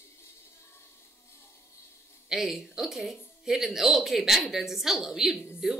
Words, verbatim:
Hey, okay. Hidden. Oh, okay, back dancers. Hello, you do